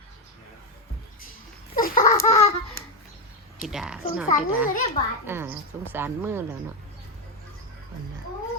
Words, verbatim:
จิดาสงสารมือเรียบบาดอ่าสงสารมือแล้วเนาะ